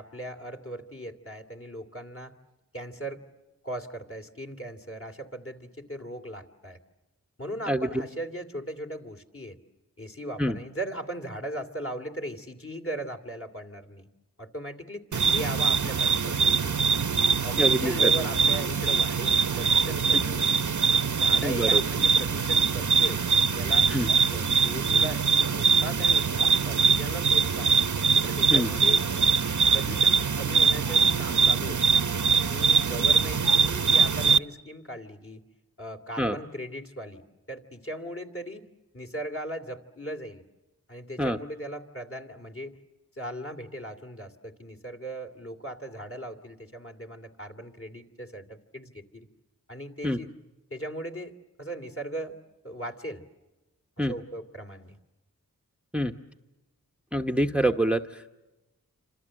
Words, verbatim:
आपल्या अर्थवरती येत आहेत आणि लोकांना कॅन्सर कॉज करतायत, स्किन कॅन्सर अशा पद्धतीचे ते रोग लागतायत. म्हणून आपण अगदी. अशा ज्या छोट्या-छोट्या गोष्टी आहेत, एसी हं. वापरणे. जर आपण झाडं जास्त लावली तर एसीचीही गरज आपल्याला पडणार नाही. ऑटोमॅटिकली थंडी हवा आपल्यापर्यंत पोहोचेल. अगदी ऑक्सिजन खरं. लेव्हल आपल्या इकडं वाढेल, प्रदूषण हं. कमी होईल. झाडंही बरोबर. आपण जे प्रदूषण करतोय याला हं. ऑ धूळीला शोषतात आणि ऑक्सिजनला शोषतात. तर हं. त्याच्यामुळे प्रदूषण कमी होण्याचं काम चालू आहे. आणि गव्हर्नमेंटनी जी आता नवीन स्कीम काढली, की अ, हां. कार्बन क्रेडिट्सवाली, तर तिच्यामुळे तरी निसर्गाला जपलं जाईल आणि हां. त्याच्यामुळे त्याला प्राधान्य म्हणजे चालना भेटेल अजून जास्त, की निसर्ग लोकं आता झाडं लावतील, त्याच्या माध्यमातून कार्बन क्रेडिटचे सर्टिफिकेट्स घेतील आणि त्याची हं. त्याच्यामुळे ते कसं निसर्ग वाचेल अशा हं. उपक्रमांनी. हं. अगदी खरं बोललात.